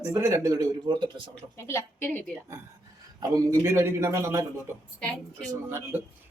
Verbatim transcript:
നിങ്ങളുടെ രണ്ടുപേരുടെ ഒരുപോലത്തെ ഡ്രസ്സാണ് കേട്ടോ. അപ്പം ഗംഭീരമായിട്ട് പിന്നെ നന്നായിട്ടുണ്ട് കേട്ടോ. ഡ്രസ്സ് നന്നായിട്ടുണ്ട്.